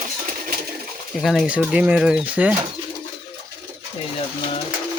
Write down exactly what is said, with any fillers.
এখানে কিছু ডিমে রয়েছে, এই যে আপনার